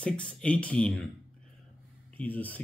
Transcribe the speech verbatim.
six eighteen. Dieses